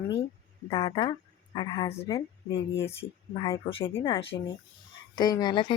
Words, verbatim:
আমি, দাদা আর হাজব্যান্ড বেরিয়েছি। ভাইপো সেদিন আসেনি। তো এই মেলা থেকে